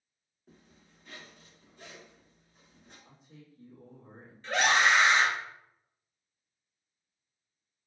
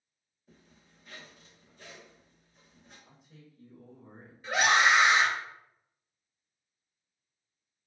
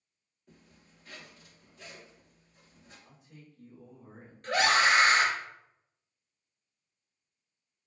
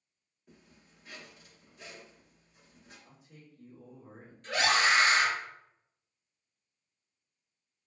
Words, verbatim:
I'll take you over and